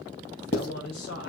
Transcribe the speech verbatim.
Double on his side.